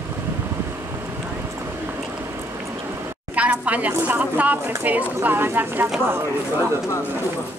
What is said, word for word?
È una pagliacciata, preferisco guarda, andarmi da